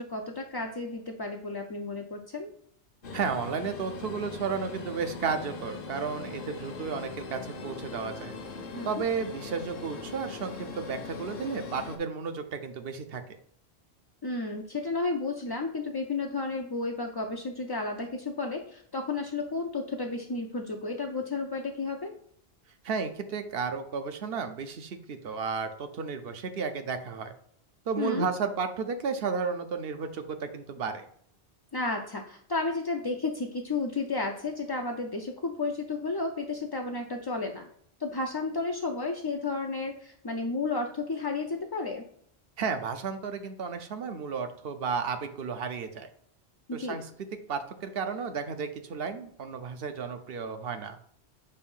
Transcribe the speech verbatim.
কতটা কাজে দিতে পারে বলে আপনি মনে করছেন? হ্যাঁ, অনলাইনে তথ্যগুলো ছড়ানো কিন্তু বেশ কার্যকর। কারণ এতে দ্রুতই অনেকের কাছে পৌঁছে দেওয়া যায়। হুম, তবে বিশ্বাসযোগ্য উৎস আর সংক্ষিপ্ত ব্যাখ্যাগুলো দিলে পাঠকের মনোযোগটা কিন্তু বেশি থাকে। হুম, সেটা না হয় বুঝলাম। কিন্তু বিভিন্ন ধরনের বই বা গবেষক যদি আলাদা কিছু বলে, তখন আসলে কোন তথ্যটা বেশি নির্ভরযোগ্য এটা বোঝার উপায়টা কি হবে? হ্যাঁ, এক্ষেত্রে কারো গবেষণা বেশি স্বীকৃত আর তথ্য নির্ভর সেটি আগে দেখা হয়। তো মূল হুম, ভাষার পাঠ্য দেখলে সাধারণত নির্ভরযোগ্যতা কিন্তু বাড়ে। আচ্ছা। তো আমি যেটা দেখেছি কিছু উদ্ধৃতি আছে যেটা আমাদের দেশে খুব পরিচিত হলেও বিদেশে তেমন একটা চলে না। তো ভাষান্তরের সময় সেই ধরনের মানে মূল অর্থ কি হারিয়ে যেতে পারে? হ্যাঁ, ভাষান্তরে কিন্তু অনেক সময় মূল অর্থ বা আবেগগুলো হারিয়ে যায়। তো জি। সাংস্কৃতিক পার্থক্যের কারণেও দেখা যায় কিছু লাইন অন্য ভাষায় জনপ্রিয় হয় না।